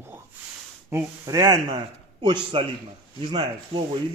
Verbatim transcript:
Ну, реально, очень солидно. Не знаю, слово или...